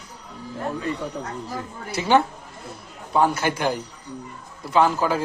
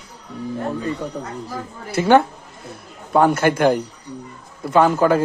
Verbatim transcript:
ঠিক না? পান খাইতে হয়, তো পান কটা